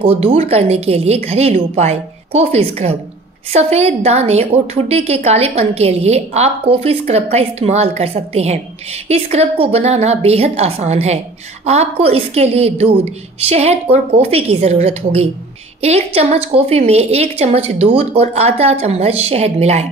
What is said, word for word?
को दूर करने के लिए घरेलू उपाय। Coffee scrub. सफेद दाने और ठुड्डे के कालेपन के लिए आप कॉफी स्क्रब का इस्तेमाल कर सकते हैं। इस स्क्रब को बनाना बेहद आसान है। आपको इसके लिए दूध, शहद और कॉफी की जरूरत होगी। एक चम्मच कॉफी में एक चम्मच दूध और आधा चम्मच शहद मिलाएं।